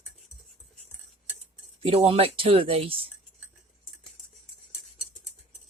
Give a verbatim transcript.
You don't want to make two of these.